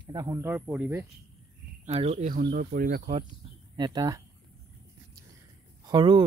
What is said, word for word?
এটা সুন্দৰ পৰিৱেশ আৰু এই সুন্দৰ পৰিৱেশত এটা সৰু